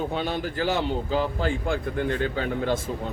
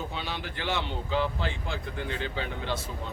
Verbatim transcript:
ਸੁਖਾਨੰਦ ਜ਼ਿਲ੍ਹਾ ਮੋਗਾ, ਭਾਈ ਭਗਤ ਦੇ ਨੇੜੇ ਪਿੰਡ ਮੇਰਾ ਸੁਖਾਨੰਦ।